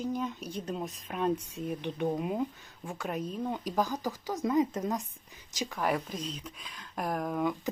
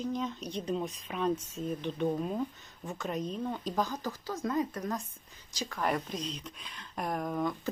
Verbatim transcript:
Їдемо з Франції додому, в Україну. І багато хто, знаєте, в нас чекає, привіт,